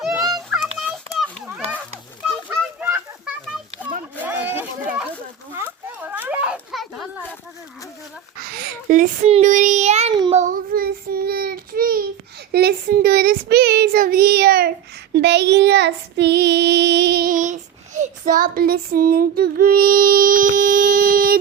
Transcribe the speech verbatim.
Listen to the animals, listen to the trees, listen to the spirits of the earth, begging us, please, stop listening to greed.